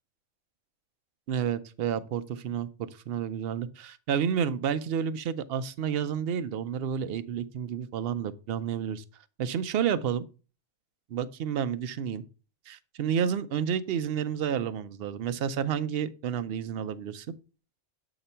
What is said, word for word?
Evet, veya Portofino. Portofino da güzeldi. Ya bilmiyorum, belki de öyle bir şey de aslında yazın değil de onları böyle Eylül Ekim gibi falan da planlayabiliriz. Ya şimdi şöyle yapalım. Bakayım, ben bir düşüneyim. Şimdi yazın öncelikle izinlerimizi ayarlamamız lazım. Mesela sen hangi dönemde izin alabilirsin?